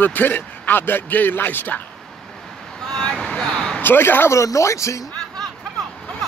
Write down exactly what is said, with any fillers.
repented out that gay lifestyle. My God. So they can have an anointing